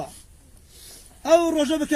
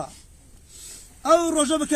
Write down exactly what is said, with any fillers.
او رجب